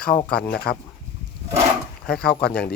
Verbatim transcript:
เข้ากันนะครับให้เข้ากันอย่างดี